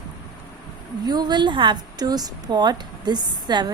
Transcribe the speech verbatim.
You will have to spot this seven